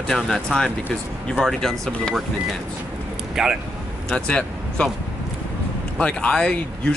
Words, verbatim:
down that time because you've already done some of the work in advance. Got it. That's it. So, like, I usually